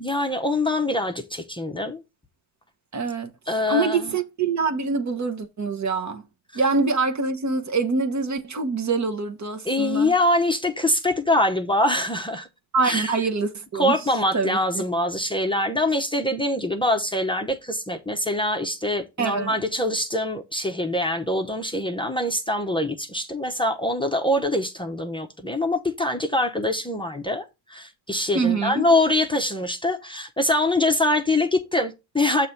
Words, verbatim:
Yani ondan birazcık çekindim. Evet. Ama Eee gitseniz illa birini bulurdunuz ya. Yani bir arkadaşınız edinirdiniz ve çok güzel olurdu Eee, aslında. yani işte kısmet galiba. Aynen, hayırlısıymış Korkmamak tabii lazım ki. bazı şeylerde ama işte dediğim gibi bazı şeylerde kısmet. Mesela işte Evet. normalde çalıştığım şehirde yani doğduğum şehirden ben İstanbul'a gitmiştim. Mesela onda da orada da hiç tanıdığım yoktu benim ama bir tanecik arkadaşım vardı iş Hı hı. yerinden ve oraya taşınmıştı. Mesela onun cesaretiyle gittim. Yani